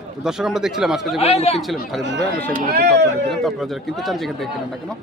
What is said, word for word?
তো দর্শক আমরা দেখছিলাম আজকে যেগুলো কিনছিলাম খালি আমরা সেগুলো কিন্তু আপনাদের দিলাম। তো আপনারা যারা কিনতে চান যেখান থেকে কেনেন না কেন